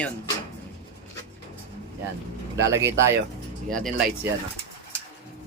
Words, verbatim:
Yun. Yan. Lalagay tayo. Bigyan natin lights yan.